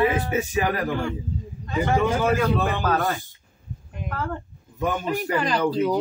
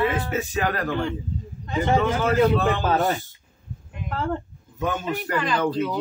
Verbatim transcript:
É especial, né, dona Maria? Então nós vamos, vamos terminar o vídeo.